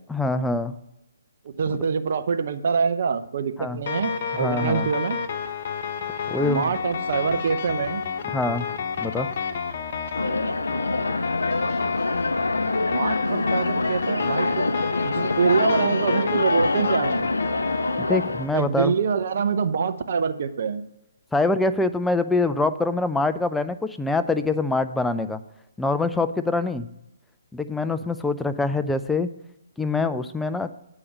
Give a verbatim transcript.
हाँ हाँ उससे से तुझे प्रॉफिट मिलता रहेगा, कोई दिक्कत हाँ नहीं है। और हाँ हाँ क्या में वही। स्मार्ट एंड साइबर कैफे में। हाँ बताओ। स्मार्ट और साइबर कैफे भाई जिस एरिया में रहेगा उसकी जरूरतें क्या है। देख मैं बता रहा हूँ, दिल्ली वगैरह में तो बहुत साइबर कैफे हैं। साइबर कैफे तो मैं जब भी ड्रॉप करूँ, मेरा मार्ट का प्लान है कुछ नया तरीके से मार्ट बनाने का, नॉर्मल शॉप की तरह नहीं। देख मैंने उसमें सोच रखा है जैसे कि मैं उसमें ना